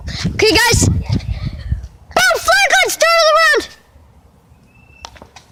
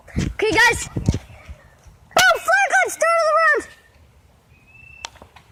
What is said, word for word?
Okay, guys. Boom! Flag on, start of the round.